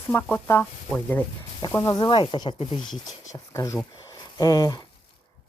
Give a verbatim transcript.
смакота. Ой, диви, як воно називається, зараз підождіть, зараз скажу. Е,